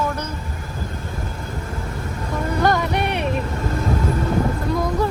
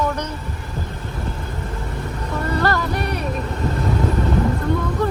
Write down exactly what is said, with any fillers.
Road കൊള്ളാലേ.